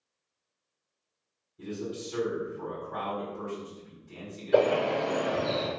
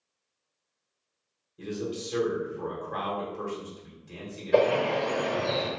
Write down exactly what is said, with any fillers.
It is absurd for a crowd of persons to be dancing at